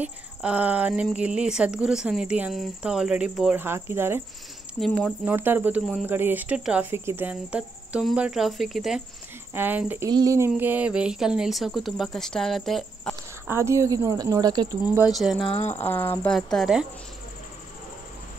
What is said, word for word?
ನಿಮ್ಗೆ ಇಲ್ಲಿ ಸದ್ಗುರು ಸನ್ನಿಧಿ ಅಂತ ಆಲ್ರೆಡಿ ಬೋರ್ಡ್ ಹಾಕಿದ್ದಾರೆ. ನೀವು ನೋಡ್ತಾ ಇರ್ಬೋದು ಮುಂದ್ಗಡೆ ಎಷ್ಟು ಟ್ರಾಫಿಕ್ ಇದೆ ಅಂತ. ತುಂಬ ಟ್ರಾಫಿಕ್ ಇದೆ ಆ್ಯಂಡ್ ಇಲ್ಲಿ ನಿಮಗೆ ವೆಹಿಕಲ್ ನಿಲ್ಸೋಕ್ಕೂ ತುಂಬ ಕಷ್ಟ ಆಗುತ್ತೆ. ಆದಿಯೋಗಿ ನೋಡ ನೋಡೋಕ್ಕೆ ತುಂಬ ಜನ ಬರ್ತಾರೆ.